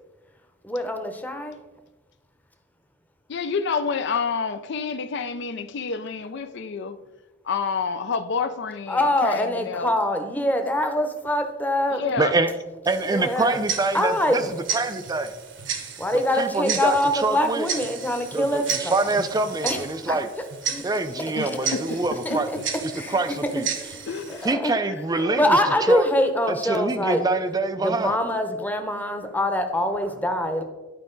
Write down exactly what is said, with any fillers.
What, on the Shy? Yeah, you know when um Candy came in and killed Lynn Whitfield, um her boyfriend. Oh, and they called. Yeah, that was fucked up. Yeah. But, and and, and yeah. the crazy thing, like, this is the crazy thing. Why they gotta take out all the black women and trying to kill us? Finance company, and it's like, it ain't G M, but it's whoever, it's the Chrysler people. He can't relinquish but I, I the truck do hate on until he like, get ninety days behind. The mamas, grandmas, all that always die.